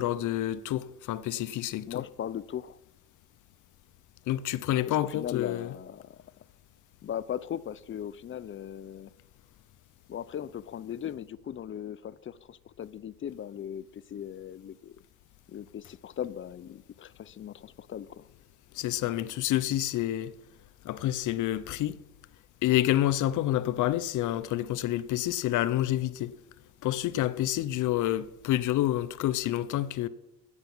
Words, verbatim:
genre de tour, enfin P C fixe avec Moi, tour. je parle de tour. Donc tu prenais pas Parce en qu'au compte. final, euh, bah, bah, pas trop, parce qu'au final, euh, bon, après, on peut prendre les deux, mais du coup, dans le facteur transportabilité, bah, le P C, euh, le, le P C portable, bah, il est très facilement transportable, quoi. C'est ça, mais le souci aussi, c'est. Après, c'est le prix. Et il y a également aussi un point qu'on n'a pas parlé, c'est entre les consoles et le P C, c'est la longévité. Penses-tu qu'un P C dure, euh, peut durer en tout cas aussi longtemps que